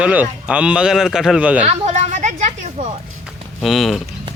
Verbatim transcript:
চলো আম বাগান আর কাঁঠাল বাগান। আম হলো আমাদের জাতীয় ফল। হুম